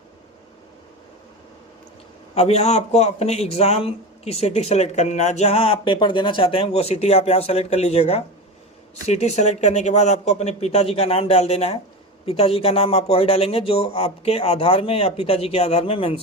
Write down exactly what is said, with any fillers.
अब यहाँ आपको अपने एग्ज़ाम की सिटी सेलेक्ट करना है, जहाँ आप पेपर देना चाहते हैं वो सिटी आप यहाँ सेलेक्ट कर लीजिएगा। सिटी सेलेक्ट करने के बाद आपको अपने पिताजी का नाम डाल देना है। पिताजी का नाम आप वही डालेंगे जो आपके आधार में या पिताजी के आधार में मेंशन